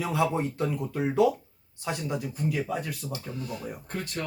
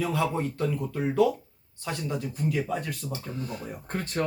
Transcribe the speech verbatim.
운영하고 있던 곳들도 사실 다 지금 궁지에 빠질 수밖에 없는 거고요. 그렇죠.